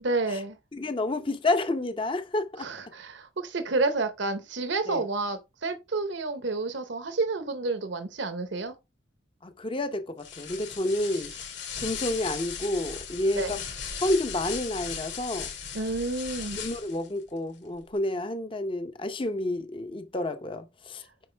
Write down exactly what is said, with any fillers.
네. 그게 너무 비싸답니다. 혹시 그래서 약간 집에서 네. 막 셀프 미용 배우셔서 하시는 분들도 많지 않으세요? 아 그래야 될 것 같아요. 근데 저는 금손이 아니고 얘가 네. 성이 좀 많은 아이라서 음. 눈물을 머금고 어 보내야 한다는 아쉬움이 이 있더라고요.